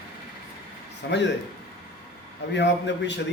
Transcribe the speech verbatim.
समझ रहे। अभी हम अपने कोई शरीर